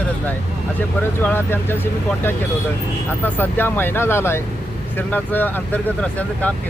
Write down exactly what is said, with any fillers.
गरज नाही असे बरेच वेळा त्यांच्याशी मी कॉन्टॅक्ट केलं होतं. आता सध्या महिना झाला आहे श्रीनाथचं अंतर्गत रस्त्याचं काम केलं.